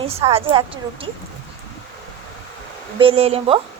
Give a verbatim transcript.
এই সাহায্যে একটি রুটি বেলে নেব।